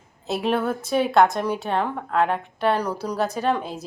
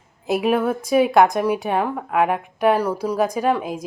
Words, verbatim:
এগুলো হচ্ছে ওই কাঁচা মিঠা আম, আর একটা নতুন গাছের আম এই যে